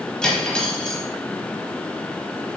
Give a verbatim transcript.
(no speech)